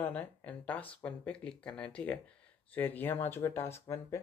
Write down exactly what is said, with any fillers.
आना है and task one पे क्लिक करना है, ठीक है। सो यार ये हम आ चुके हैं टास्क वन पे।